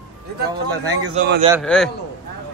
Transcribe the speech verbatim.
Thank you so much यार।